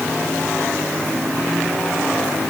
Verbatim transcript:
(no speech)